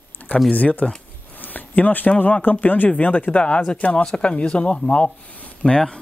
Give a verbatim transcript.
camiseta. E nós temos uma campeã de venda aqui da Ásia, que é a nossa camisa normal, né?